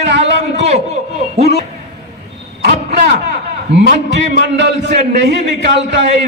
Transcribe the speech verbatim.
आलम को अपना मंत्रिमंडल से नहीं निकालता है।